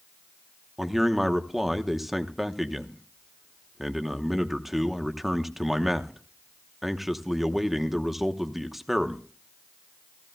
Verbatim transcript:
On hearing my reply, they sank back again, and in a minute or two I returned to my mat, anxiously awaiting the result of the experiment.